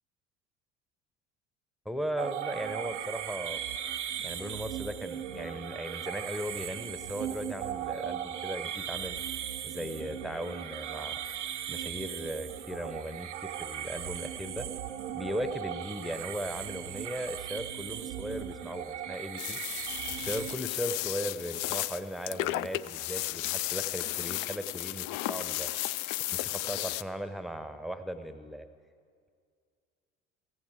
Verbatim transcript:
هو لا يعني هو بصراحة، يعني برونو مارس ده كان يعني من يعني من زمان قوي هو بيغني، بس هو دلوقتي عامل ألبوم كده جديد، عامل زي تعاون مع مشاهير كتيرة ومغنيين كتير في الألبوم الأخير ده، بيواكب الجيل. يعني هو عامل أغنية الشباب كلهم الصغير بيسمعوها، اسمها اي بي سي. الشباب كل الشباب الصغير بيسمعوا حوالين العالم، والبنات بالذات، حتى دخل الكوريين، خلى الكوريين يسمعوا الموسيقى بتاعته عشان عملها مع واحدة من